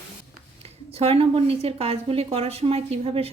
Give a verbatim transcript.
ছয় নম্বর, নিচের কাজগুলি করার সময় কিভাবে